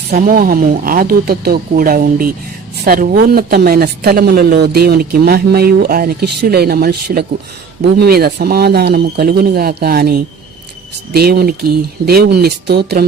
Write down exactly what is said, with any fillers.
సమూహము ఆ దూతతో కూడా ఉండి సర్వోన్నతమైన స్థలములలో దేవునికి మహిమయు ఆయనకి ఇష్టులైన మనుష్యులకు భూమి మీద సమాధానము కలుగునుగాక అని దేవునికి దేవుణ్ణి స్తోత్రం